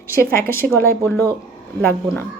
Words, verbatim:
সে ফ্যাকাশে গলায় বলল, লাগবো না।